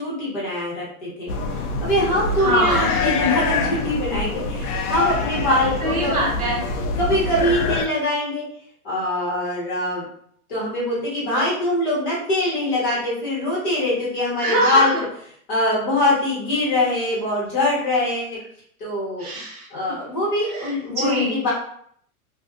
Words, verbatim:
छोटी बनाया रखते थे। अबे हम तो नहीं करते ज़्यादा छोटी बनाएँगे। हम अपने बाल को सही बात है। कभी-कभी तेल लगाएँगे और अ, तो हमें बोलते हैं कि भाई तुम लोग ना तेल नहीं लगाते, फिर रोते रहते हो कि हमारे बाल अ, बहुत ही गिर रहे, बहुत झड़ रहे। तो अ, वो भी उन वो उनकी जी। बात